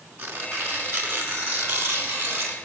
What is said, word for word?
(no speech)